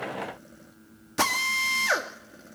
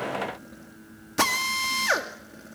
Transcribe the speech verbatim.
(no speech)